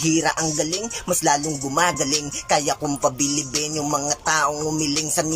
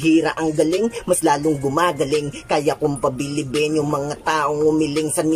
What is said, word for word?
Hira ang galing, mas lalong gumagaling. Kaya kong pabilibin yung mga taong umiling sa